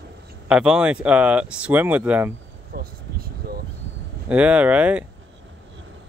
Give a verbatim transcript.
I've only uh, swim with them. Cross species off. Yeah, right?